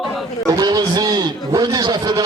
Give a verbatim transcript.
umuyobozi wungirije